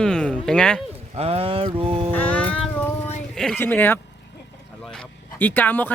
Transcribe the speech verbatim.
อืมเป็นไงอร่อยอร่อยชิมเป็นไงครับอร่อยครับอีกาโม